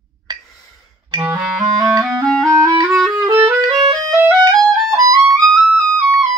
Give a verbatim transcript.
(no speech)